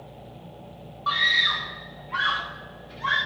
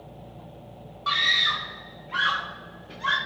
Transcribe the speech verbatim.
(no speech)